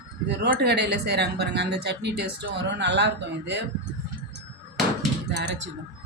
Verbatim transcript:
இது ரோட்டு கடையில் செய்கிறாங்க பாருங்கள், அந்த சட்னி டேஸ்ட்டும் வரும், நல்லாயிருக்கும். இது இதை அரைச்சிக்கும்.